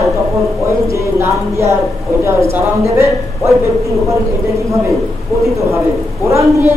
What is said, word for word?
তখন ওই যে নাম দিয়া ওইটা চালান দেবে ওই ব্যক্তির উপর এটা কি হবে পতিত হবে। কোরআন দিয়ে